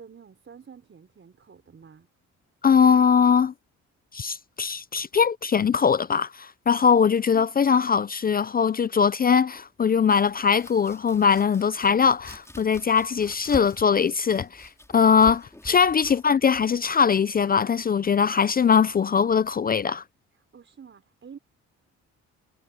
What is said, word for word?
的那种酸酸甜甜口的吗？嗯，甜偏甜口的吧。然后我就觉得非常好吃，然后就昨天我就买了排骨，然后买了很多材料，我在家自己试了做了一次。呃，虽然比起饭店还是差了一些吧，但是我觉得还是蛮符合我的口味的。哦，是吗？诶，